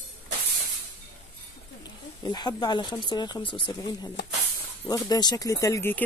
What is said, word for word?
الحبة على خمسة ريال خمسة وسبعين هلا، واخدة شكل تلجي كده.